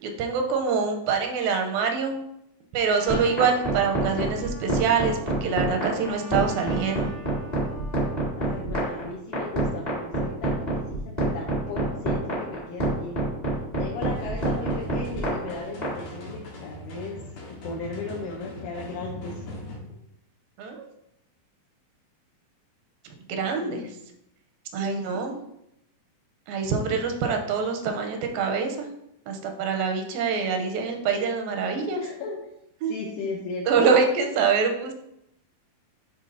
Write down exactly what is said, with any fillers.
Yo tengo como un par en el armario, pero solo igual para ocasiones especiales, porque la verdad casi no he estado saliendo. Ay, mae, a mí sí me gusta, pero soy tan indecisa que tampoco siento que me queda bien. Tengo la cabeza muy pequeña y me da la impresión de que tal vez ponérmelo me van a quedar grandes. ¿Ah? Grandes. Ay, no. Hay sombreros para todos los tamaños de cabeza, hasta para la bicha de Alicia en el País de las Maravillas. Sí, sí, es cierto. Solo hay que saber bus-